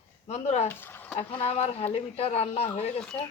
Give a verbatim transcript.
বন্ধুরা এখন আমার হালিমটা রান্না হয়ে গেছে,